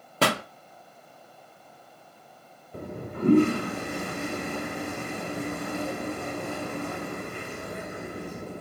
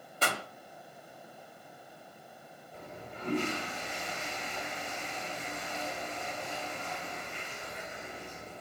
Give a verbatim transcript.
(no speech)